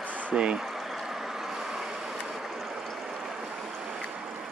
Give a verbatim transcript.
Let's see.